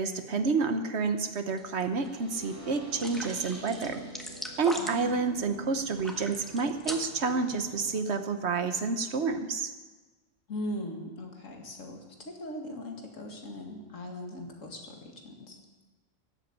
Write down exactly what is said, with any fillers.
depending on currents for their climate, can see big changes in weather, and islands and coastal regions might face challenges with sea level rise and storms. Hmm, okay, so particularly the Atlantic Ocean and islands and coastal regions.